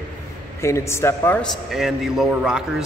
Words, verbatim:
painted step bars, and the lower rockers